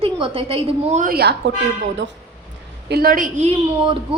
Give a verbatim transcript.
ಹಿಂಗೆ ಗೊತ್ತಾಯ್ತಾ ಇದು ಮೂರು ಯಾಕೆ ಕೊಟ್ಟಿರ್ಬೋದು ಇಲ್ಲಿ ನೋಡಿ. ಈ ಮೂರ್ಗೂ